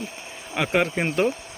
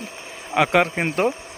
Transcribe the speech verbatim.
আকার কিন্তু